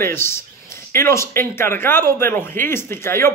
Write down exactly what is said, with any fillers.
y los encargados de logística y